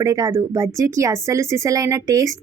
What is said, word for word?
అప్పుడే కాదు బజ్జీకి అస్సలు సిసలైన టేస్ట్